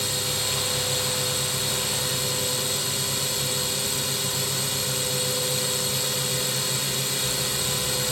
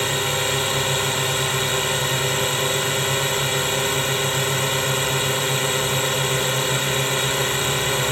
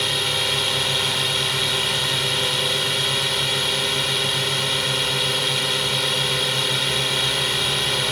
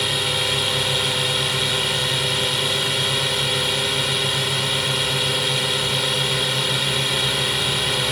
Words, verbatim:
(no speech)